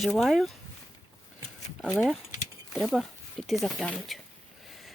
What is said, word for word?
Вживаю, але треба піти заглянути.